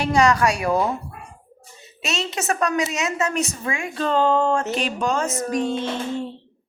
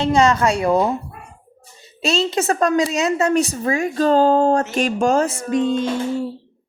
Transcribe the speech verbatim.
nga kayo. Thank you sa pamerienda, Miss Virgo, at kay Boss B.